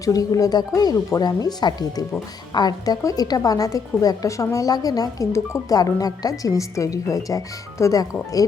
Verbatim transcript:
চুড়িগুলো দেখো এর উপরে আমি সাটিয়ে দেব। আর দেখো এটা বানাতে খুব একটা সময় লাগে না, কিন্তু খুব দারুণ একটা জিনিস তৈরি হয়ে যায়। তো দেখো এর